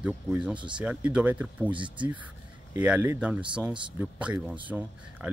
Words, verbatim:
de cohésion sociale, ils doivent être positifs et aller dans le sens de prévention.